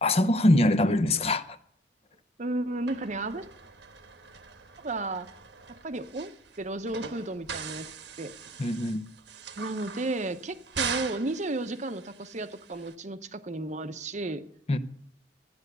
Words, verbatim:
朝ごはんにあれ食べるんですか？うーん、なんかね、油が、やっぱり多くて路上フードみたいなやつって。うんうん。なので、結構にじゅうよじかんのタコス屋とかもうちの近くにもあるし、うん。